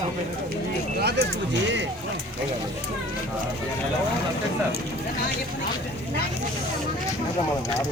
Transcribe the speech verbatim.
రాదే